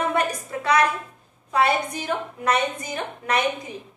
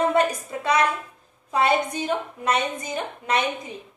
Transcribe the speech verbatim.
Number इस प्रकार है five zero nine zero nine three.